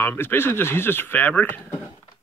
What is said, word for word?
Um, it's basically just, he's just fabric.